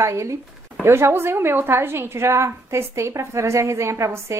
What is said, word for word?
ele. Eu já usei o meu, tá, gente? Eu já testei pra trazer a resenha pra vocês.